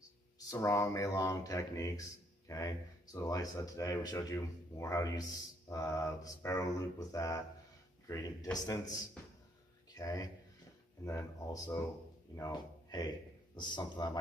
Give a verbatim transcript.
sarong, melong techniques. Okay, so like I said today, we showed you more how to use uh, the sparrow loop with that, creating distance. Okay, and then also, you know, hey, this is something that might